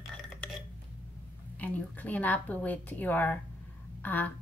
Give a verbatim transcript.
and you clean up with your uh,